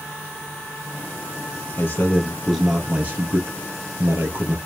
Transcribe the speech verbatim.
I said that it was not my secret and that I couldn't